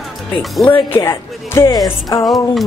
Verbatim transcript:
Wait, look at this. Oh